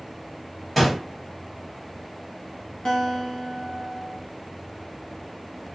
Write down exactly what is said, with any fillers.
(no speech)